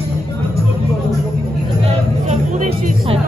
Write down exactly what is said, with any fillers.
자, 또래시 잘.